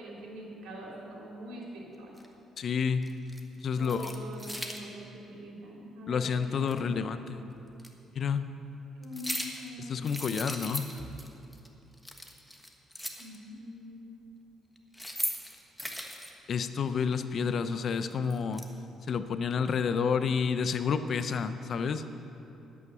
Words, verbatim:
tiene significados como muy espirituales. Sí, eso es lo, Todos los objetos que se utilizan. lo Ajá. hacían todo relevante. Mira, esto es como un collar, ¿no? Esto ve las piedras, o sea, es como se lo ponían alrededor y de seguro pesa, ¿sabes?